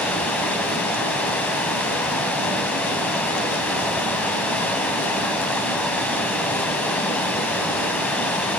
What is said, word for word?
(no speech)